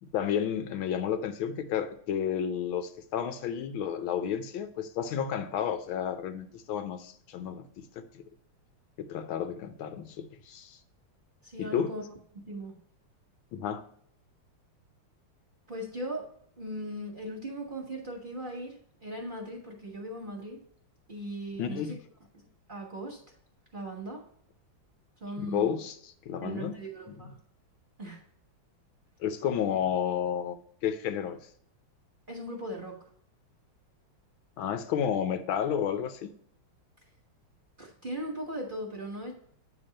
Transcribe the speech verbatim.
También me llamó la atención que, ca- que los que estábamos ahí, lo- la audiencia, pues casi no cantaba, o sea, realmente estaban más escuchando al artista que, que tratar de cantar nosotros. Sí, ¿Y algo como tú? más íntimo. Ajá. Pues yo, mm, el último concierto al que iba a ir era en Madrid, porque yo vivo en Madrid. Y no sé si Ujú. conoces a Ghost, la banda. Son Ghost, la del banda. norte de Europa. Es como, ¿qué género es? Es un grupo de rock. Ah, es como metal o algo así. Tienen un poco de todo, pero no es